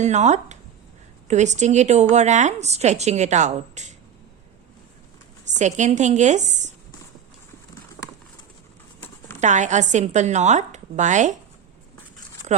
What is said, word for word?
knot, twisting it over and stretching it out. Second thing is tie a simple knot by